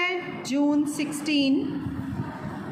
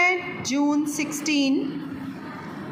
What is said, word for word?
June sixteenth